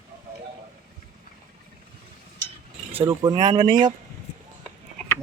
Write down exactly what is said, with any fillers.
สรุปผลงานวันนี้ครับ